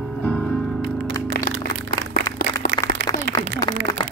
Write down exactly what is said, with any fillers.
Thank you very much.